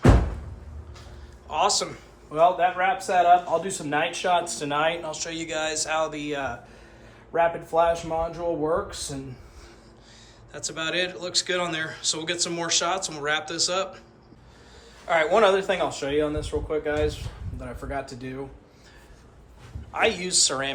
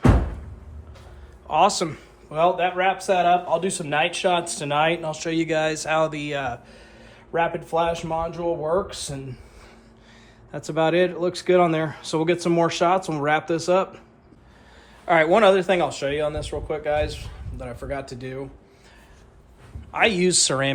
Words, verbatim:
Awesome. Well, that wraps that up. I'll do some night shots tonight, and I'll show you guys how the uh, rapid flash module works, and that's about it. It looks good on there. So we'll get some more shots and we'll wrap this up. All right, one other thing I'll show you on this real quick, guys, that I forgot to do. I use ceramic